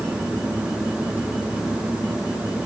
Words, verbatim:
(no speech)